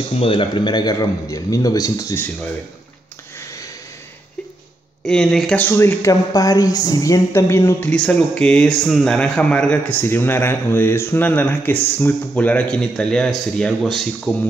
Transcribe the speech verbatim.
como de la Primera Guerra Mundial, mil novecientos diecinueve. En el caso del Campari, si bien también utiliza lo que es naranja amarga, que sería una, es una naranja que es muy popular aquí en Italia, sería algo así como